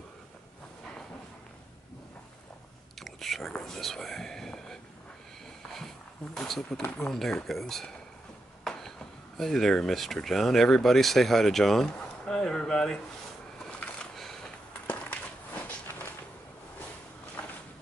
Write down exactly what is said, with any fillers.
Let's try going this way. What's up with the... Oh, there it goes. Hey there, Mister John. Everybody say hi to John. Hi, everybody.